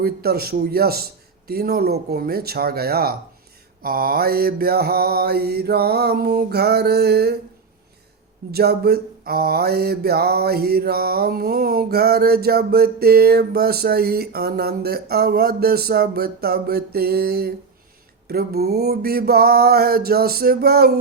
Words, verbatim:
पवित्र सुयश तीनों लोकों में छा गया। आए ब्याही राम घर, जब आए ब्याही राम घर, जब ते बसही आनंद अवध सब तब ते। प्रभु विवाह जस बहु